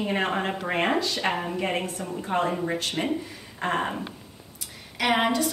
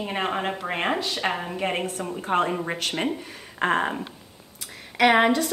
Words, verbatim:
hanging out on a branch, um, getting some what we call enrichment. Um, and just